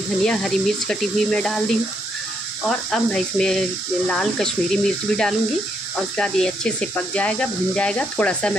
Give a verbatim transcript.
धनिया हरी मिर्च कटी हुई मैं डाल दी हूँ। और अब मैं इसमें लाल कश्मीरी मिर्च भी डालूँगी और उसके बाद ये अच्छे से पक जाएगा, भुन जाएगा। थोड़ा सा मैं